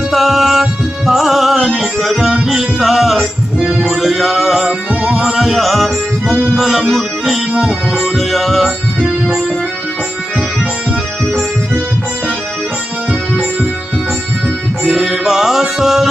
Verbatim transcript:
आणि करविता मोरया मोरया मंगलमूर्ती मोरया. देवा